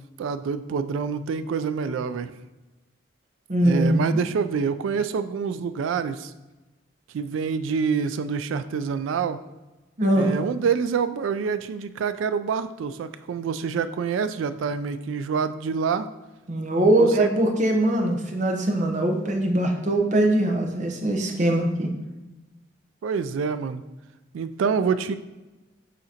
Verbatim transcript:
Tá doido, podrão, não tem coisa melhor, velho. É, mas Uhum. deixa eu ver, eu conheço alguns lugares que vende sanduíche artesanal. É, Ah, um deles é o, eu ia te indicar que era o Bartô, só que como você já conhece, já tá meio que enjoado de lá, sim. Ou é você. porque, mano, final de semana, ou pé de Bartô ou pé de rasa. Esse é o esquema aqui. Pois é, mano. Então eu vou te